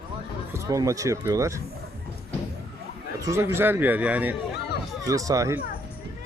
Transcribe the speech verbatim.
Futbol maçı yapıyorlar. Tuzla güzel bir yer yani. Tuzla sahil